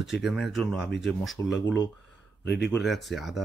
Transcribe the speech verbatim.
চিকেনের জন্য আমি যে মশলাগুলো রেডি করে রাখছি, আদা